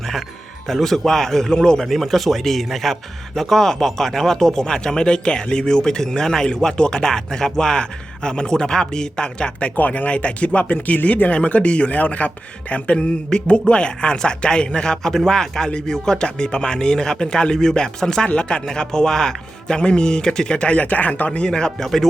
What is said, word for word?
นะฮะแต่รู้สึกว่าเออโล่งๆแบบนี้มันก็สวยดีนะครับแล้วก็บอกก่อนนะว่าตัวผมอาจจะไม่ได้แกะรีวิวไปถึงเนื้อในหรือว่าตัวกระดาษนะครับว่ามันคุณภาพดีต่างจากแต่ก่อนยังไงแต่คิดว่าเป็นกีรีดยังไงมันก็ดีอยู่แล้วนะครับแถมเป็นบิ๊กบุ๊กด้วยอ่านสะใจนะครับเอาเป็นว่าการรีวิวก็จะมีประมาณนี้นะครับเป็นการรีวิวแบบสั้นๆแล้วกันนะครับเพราะว่ายังไม่มีกระจิตกระใจอยากจะอ่านตอนนี้นะครับเดี๋ยวไปดู